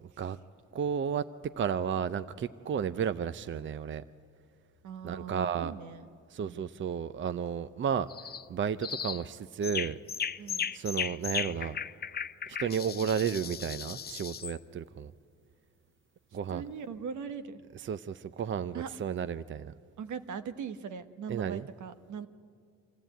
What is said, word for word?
学校終わってからはなんか結構ねベラベラしてるね俺。なんああ、いいか、ね。そうそうそう、あのまあバイトとかもしつつ、うん。そのなんやろな、人におごられるみたいな仕事をやってるかも。ご飯、人におごられる。そうそうそう、ご飯ごちあ、そうになるみたいな。わかった。当てていいそれ。何のバイえ何トか。なん